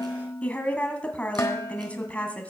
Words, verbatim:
He hurried out of the parlor and into a passage